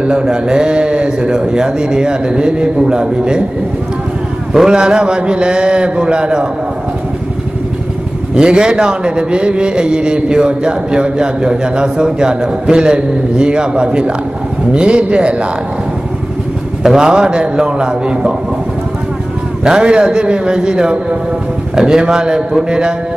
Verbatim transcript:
lâu đã lẽ sự đó giá thì đi à để đi bù la bị lẽ bù la đó bao nhiêu lẽ bù la đó ये के down ने तभी भी ये ये प्यो जा प्यो जा प्यो जा ना सोच जा ना पहले ये का बापी ला मीठे ला तबावा ने लोंग ला भी को ना भी रहते भी मैं जी तो अभी माले पुणे